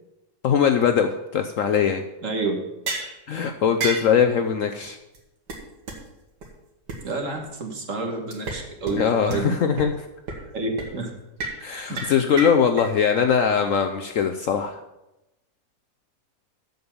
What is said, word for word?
هما اللي بدأوا بتوع اسماعيلية يعني. ايوه. هو بتوع اسماعيلية بيحبوا النكش. لا انا عارف، بس انا بحب النكش قوي اه. قوي. ايوه. بس مش كلهم والله يعني، انا ما مش كده الصراحة.